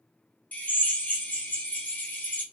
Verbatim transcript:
(no speech)